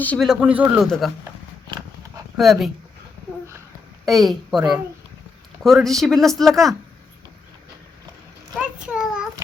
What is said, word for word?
शिबीला कोणी जोडलं होतं का होय अभि ए पोऱ्या खोरं शिबील नसतं का